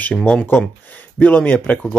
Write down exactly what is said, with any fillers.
našim momkom. Bilo mi je preko glave